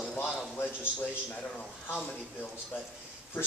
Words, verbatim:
A lot of legislation, I don't know how many bills, but for